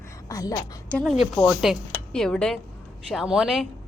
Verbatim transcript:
അല്ല ഞങ്ങൾ ഇനി പോട്ടെ. എവിടെ ഷ്യാമോനെ?